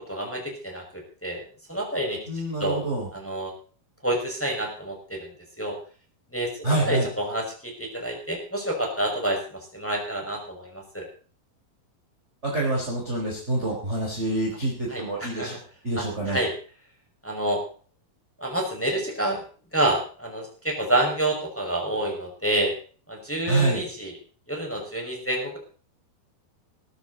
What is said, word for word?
ことがあんまりできてなくって、そのあたりにきちうん、なるほっと、あど。の、統一したいなと思ってるんですよ。で、そのあたりちょっとはいはい。お話聞いていただいて、もしよかったらアドバイスもしてもらえたらなと思います。わかりました。もちろんです。どんどんお話聞いてっはい。てもいいでしょいいでしょうあ、かね？はい。あの、ま、まず寝る時間が、あの、結構残業とかが多いので、ま、じゅうにはい。じ夜のじゅうにじぜん後ぐ